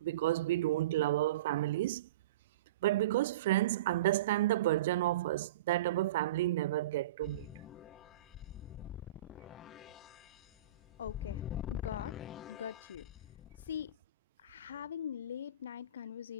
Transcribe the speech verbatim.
because we don't love our families, but because friends understand the version of us that our family never get to meet. Okay, got got you. See, having late night conversations